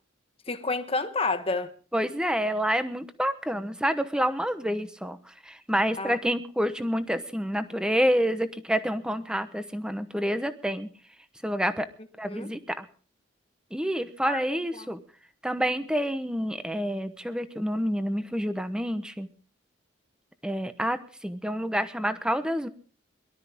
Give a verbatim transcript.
Ficou encantada. Pois é, lá é muito bacana, sabe? Eu fui lá uma vez só. Mas para Ah, quem curte muito assim natureza, que quer ter um contato assim com a natureza, tem esse lugar para uhum. visitar. E fora isso, também tem, é, deixa eu ver aqui o nome, menina, me fugiu da mente. É, ah, sim, tem um lugar chamado Caldas,